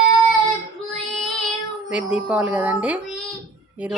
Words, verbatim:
రేపు దీపావళి కదండి.